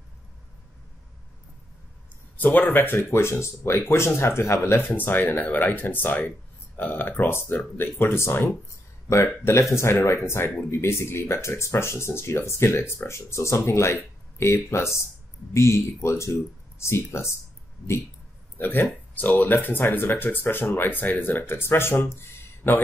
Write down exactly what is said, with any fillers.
So what are vector equations? Well, equations have to have a left-hand side and have a right-hand side uh, across the, the equal to sign. But the left-hand side and right-hand side would be basically vector expressions instead of a scalar expression. So something like A plus B equal to C plus D. Okay? So left-hand side is a vector expression, right side is a vector expression.